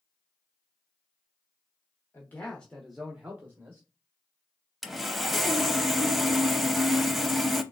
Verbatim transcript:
Aghast at his own helplessness,